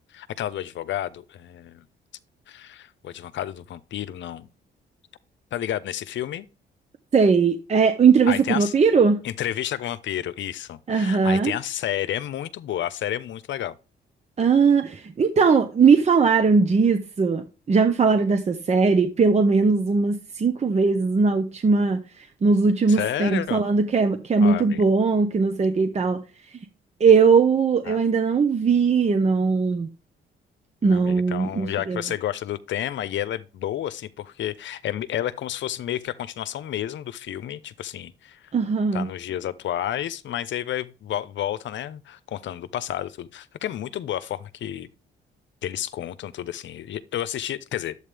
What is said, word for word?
Aquela do advogado, é, o advogado do vampiro, não. Tá ligado nesse filme? Sei. É, o Aí Entrevista tem com a o s- Vampiro? Entrevista com o Vampiro, isso. Aí tem a Aham. série, é muito boa, a série é muito legal. Ah, então, me falaram disso, já me falaram dessa série pelo menos umas cinco vezes na última, nos últimos tempos, Sério? falando que é, que é Ó, muito amigo. bom, que não sei o que e tal. Eu, eu Ah, ainda não vi, não, amigo, não, então, não já que cheguei a você ver. gosta do tema, e ela é boa, assim, porque é, ela é como se fosse meio que a continuação mesmo do filme, tipo assim, tá Aham. nos dias atuais, mas aí vai, vo- volta, né, contando do passado, tudo. Só que é muito boa a forma que, que eles contam tudo, assim. Eu assisti, quer dizer,